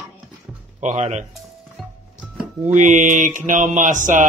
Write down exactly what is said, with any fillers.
Pull harder. Weak, no muscle.